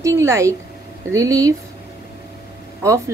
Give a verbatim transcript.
like relief of